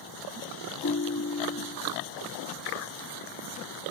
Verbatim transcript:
(no speech)